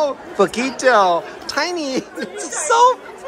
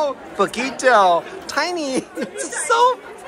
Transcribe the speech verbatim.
Poquito, tiny, so